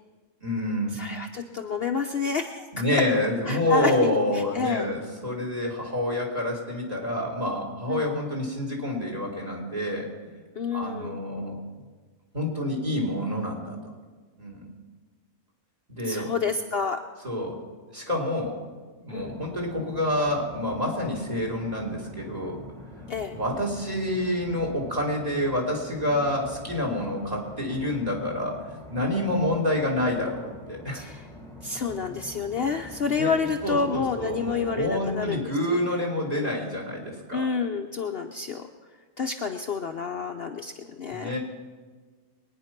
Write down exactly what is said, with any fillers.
うーそれはん。ちょっと揉めますね。ねえ、はい。もうね、ええ。それで母親からしてみたら、まあ、母親ほんうん。とに信じ込んでいるわけなんで、うあーん。の、ほんとにいいものなんだと。うん。でそうですか。そう、しかも、もううん。ほんとにここが、ま、まさに正論なんですけど、ええ。私のお金で私が好きなものを買っているんだから、何も問題がないだろうって。そうなんですよね。それ言わね、れると、そうそうもう何もそう。言われなくなほんとにるんですよ。ぐうの音も出ないじゃないですか。うん、そうなんですよ。確かにそうだな、なんですけどね。ね。